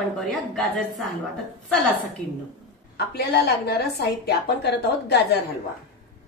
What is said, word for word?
आपण करूया गाजरचा हलवा। तर चला सखींनो, आपल्याला लागणारं साहित्य आपण करत आहोत गाजर हलवा।